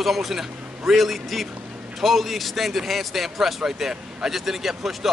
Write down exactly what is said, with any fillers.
was almost in a really deep, totally extended handstand press right there. I just didn't get pushed up.